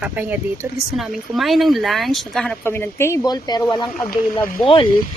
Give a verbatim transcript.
papahinga dito. Gusto namin kumain ng lunch. Naghahanap kami ng table pero walang available.